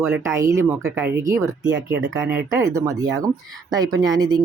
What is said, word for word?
അതുപോലെ ടൈലും ഒക്കെ കഴുകി വൃത്തിയാക്കി എടുക്കാനായിട്ട് ഇത് മതിയാകും. ഇപ്പം ഞാനിത്